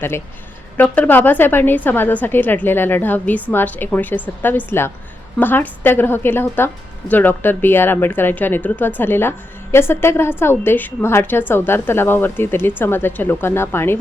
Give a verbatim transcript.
आले. डॉक्टर बाबासाहेबांनी समाजासाठी लढलेला लढा वीस मार्च एकोणीसशे सत्तावीसला महाड सत्याग्रह केला होता, जो डॉक्टर बी आर आंबेडकरांच्या नेतृत्वात झालेला. या सत्याग्रहाचा उद्देश महाडच्या चौदार तलावावरती दलित समाजाच्या लोकांना पाणी